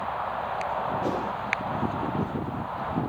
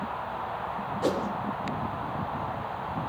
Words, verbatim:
(no speech)